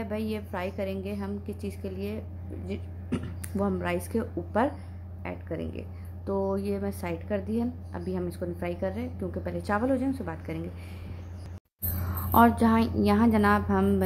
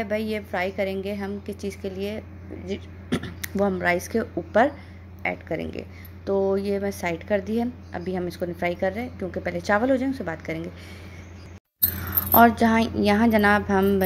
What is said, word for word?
भाई ये फ्राई करेंगे हम किस चीज़ के लिए, वो हम राइस के ऊपर ऐड करेंगे। तो ये मैं साइड कर दी है, अभी हम इसको नहीं फ्राई कर रहे हैं क्योंकि पहले चावल हो जाए उससे बात करेंगे। और जहाँ यहाँ जनाब हम